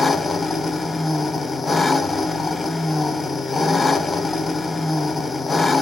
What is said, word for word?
(no speech)